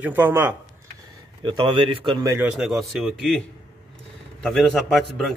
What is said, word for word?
Deixa eu informar. Eu tava verificando melhor esse negócio seu aqui. Tá vendo essa parte branca